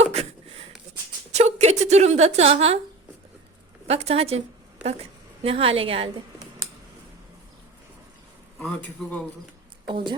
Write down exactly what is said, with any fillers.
Çok, çok kötü durumda Taha. Bak Taha'cığım. Bak ne hale geldi. Aha köpük oldu. Olacak.